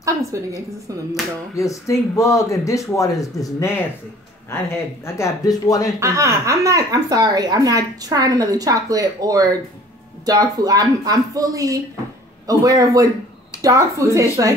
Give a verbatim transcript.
I can spit again because it's in the middle. Your stink bug and dishwater is, is nasty. I had I got dishwater. Uh uh I'm not. I'm sorry. I'm not trying another chocolate or dog food. I'm I'm fully aware of what dog food tastes like.